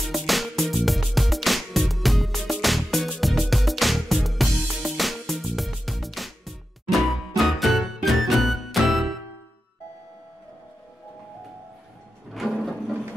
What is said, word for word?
(no speech)